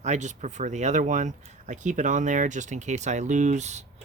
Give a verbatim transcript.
I just prefer the other one. I keep it on there just in case I lose